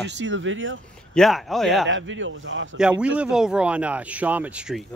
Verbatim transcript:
Did you see the video? Yeah. Oh, yeah. Yeah, that video was awesome. Yeah, he we live the... over on uh, Shawmut Street.